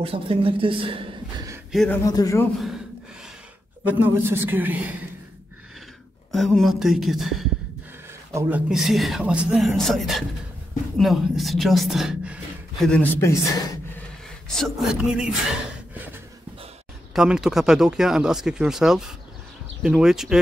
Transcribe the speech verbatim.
or something like this. Here another room, but now it's so scary. I will not take it. Oh, let me see what's there inside. No, it's just hidden space. So let me leave. Coming to Cappadocia and asking yourself in which area